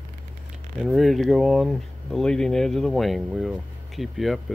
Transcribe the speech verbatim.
and ready to go on the leading edge of the wing. We'll keep you up